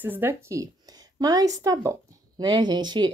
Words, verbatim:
esses daqui. Mas tá bom, né, gente?